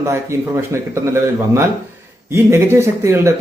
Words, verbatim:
ഉണ്ടാക്കിയ ഇൻഫർമേഷൻ കിട്ടുന്ന ലെവലിൽ വന്നാൽ ഈ നെഗറ്റീവ് ശക്തികളുടെ